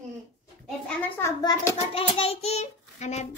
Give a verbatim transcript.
ଏବେ ଆମେ ସବୁ ବଟଲ କଟା ହେଇଯାଇଛି। ଆମେ